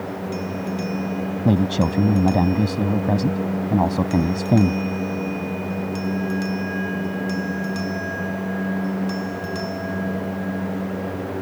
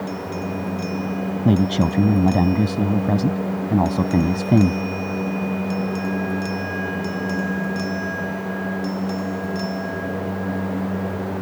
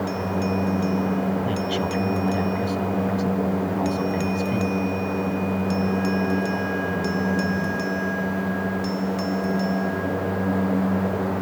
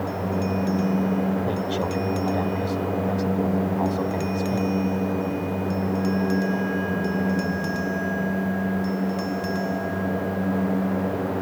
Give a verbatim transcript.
Lady Chiltern and Madame Goesler were present, and also Phineas Finn.